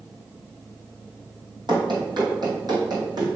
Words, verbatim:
(no speech)